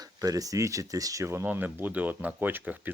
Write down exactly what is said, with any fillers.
пересвідчитись, чи воно не буде от на кочках під